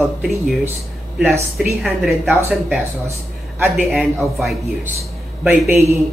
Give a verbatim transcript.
of three years plus three hundred thousand pesos at the end of five years by paying